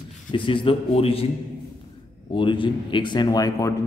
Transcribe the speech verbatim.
This is the origin, origin x and y coordinate.